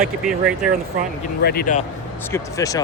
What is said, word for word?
like it being right there in the front and getting ready to scoop the fish up.